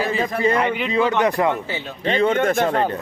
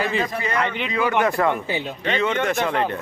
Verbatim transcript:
pure দেশাল pure দেশাল এটা